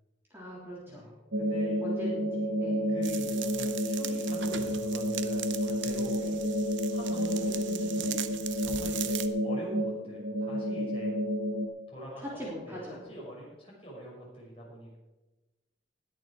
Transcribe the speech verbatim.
아 그렇죠. 근데 언제든지. 예. 그 추억이 가져오는 그것들은 반대로 네. 한 방송을 했을 때 정말 이제 어려운 것들 다시 이제 돌아가서 찾지 네 못하죠. 찾지 어려 찾기 어려운 것들이다 보니